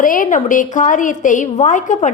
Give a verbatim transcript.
நம்முடைய காரியத்தை வாய்க்க